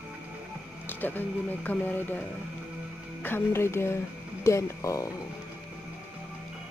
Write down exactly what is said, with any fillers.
kita akan guna Kamen Rider Kamen Rider Den-O.